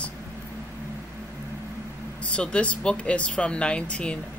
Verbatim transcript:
So this book is from nineteen